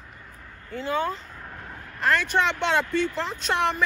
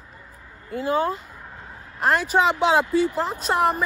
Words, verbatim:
You know? I ain't trying to bother people. I'm trying to make